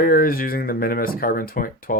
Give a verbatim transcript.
Carrier is using the Minimus Carbon twelve